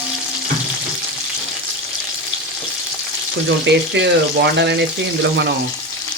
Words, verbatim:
కొంచెం టేస్ట్ బాగుండాలనేసి ఇందులో మనం